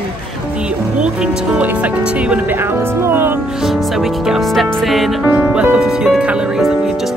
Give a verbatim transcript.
The walking tour is like two and a bit hours long, so we can get our steps in, work off a few of the calories that we've just